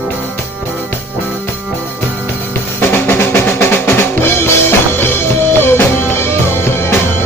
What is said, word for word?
(no speech)